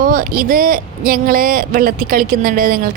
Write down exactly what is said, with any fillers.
അപ്പോൾ ഇത് ഞങ്ങൾ വെള്ളത്തിൽ കളിക്കുന്നുണ്ട് നിങ്ങൾക്ക്